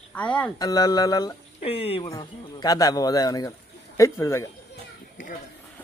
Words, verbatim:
আয়ান আল্লাহ আল্লাহ আল্লাহ এই মনে কাদা বাবা যায় অনেক এই ফের জায়গা